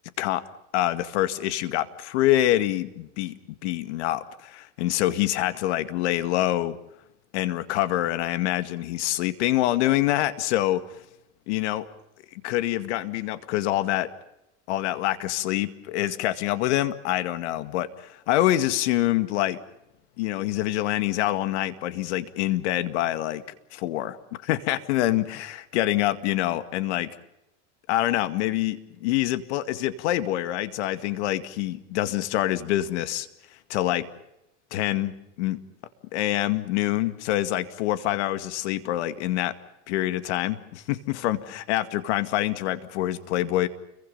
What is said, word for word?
uh, the first issue got pretty beat beaten up, and so he's had to like lay low and recover. And I imagine he's sleeping while doing that. So, you know, could he have gotten beaten up because all that all that lack of sleep is catching up with him? I don't know, but I always assumed like, you know, he's a vigilante, he's out all night, but he's like in bed by like four and then getting up, you know, and like, I don't know, maybe he's a, is a playboy, right? So I think like he doesn't start his business till like ten a.m. noon. So it's like four or five hours of sleep or like in that period of time from after crime fighting to right before his Playboy